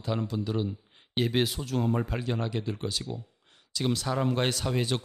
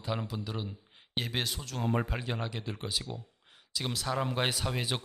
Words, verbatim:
하는 분들은 예배의 소중함을 발견하게 될 것이고, 지금 사람과의 사회적